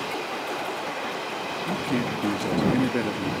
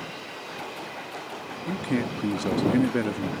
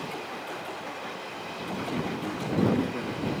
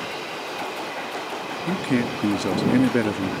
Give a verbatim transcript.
You can't please us any better than that.